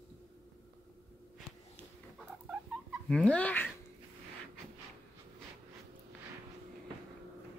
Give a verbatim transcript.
Nah.